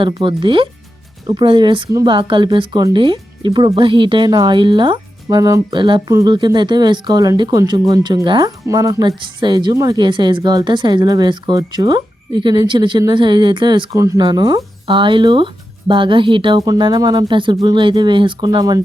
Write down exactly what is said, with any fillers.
సరిపోద్ది. ఇప్పుడు అది వేసుకుని బాగా కలిపేసుకోండి. ఇప్పుడు హీట్ అయిన ఆయిల్లో మనం ఇలా పునుగుల కింద అయితే వేసుకోవాలండి. కొంచెం కొంచెంగా మనకు నచ్చిన సైజు, మనకి ఏ సైజు కావాలితే సైజులో వేసుకోవచ్చు. ఇక నేను చిన్న చిన్న సైజు అయితే వేసుకుంటున్నాను. ఆయిల్ బాగా హీట్ అవ్వకుండానే మనం పెసర పునుగులు అయితే వేసుకున్నామంటే